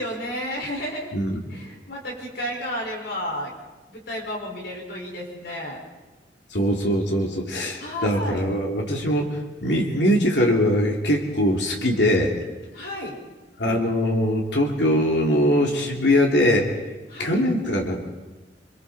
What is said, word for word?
よね、うん、また機会があれば舞台版も見れるといいですね。そうそうそうそう。だからはい私もミ、ミュージカルは結構好きで、はい。あの東京の渋谷で去はい。年かな